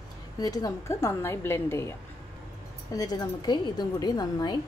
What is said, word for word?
എന്നിട്ട് നമുക്ക് നന്നായി ബ്ലെൻഡ് ചെയ്യാം. എന്നിട്ട് നമുക്ക് ഇതും കൂടി നന്നായി